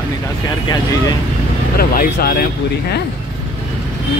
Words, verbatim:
मैंने कहा यार क्या चीज़ है, अरे वाइब्स आ रहे हैं पूरी हैं।